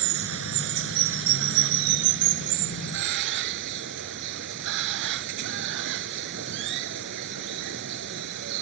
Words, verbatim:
(no speech)